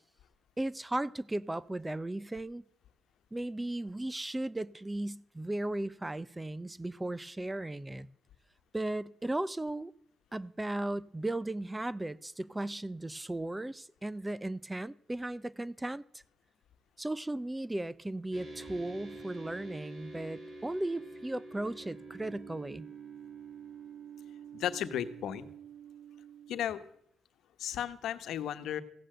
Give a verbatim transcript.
It's hard to keep up with everything. Maybe we should at least verify things before sharing it. But it also about building habits to question the source and the intent behind the content. Social media can be a tool for learning, but only if you approach it critically. That's a great point. You know, sometimes I wonder